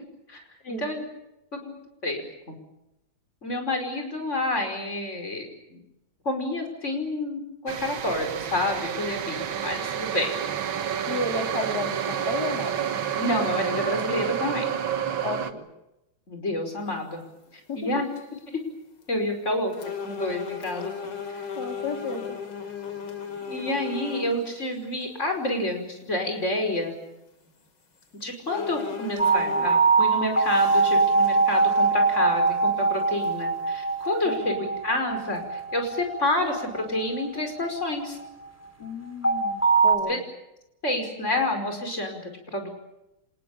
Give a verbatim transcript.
Então, Sim. tudo fresco. O meu marido, ah, eh, comia, assim, com a cara torta, sabe, eu falei assim: "Mas tudo bem". E ele é italiano também ou não? Não, meu marido é brasileiro também. Ok. Deus amado. E aí, eu ia ficar louca com os dois em casa, assim. Com certeza. E aí eu tive a brilhante ideia de quando eu começar a fui no mercado, tive que ir no mercado comprar carne, comprar proteína. Quando eu chego em casa, eu separo essa proteína em três porções. Hum, Às boa. vezes seis, né, almoço e janta de produto.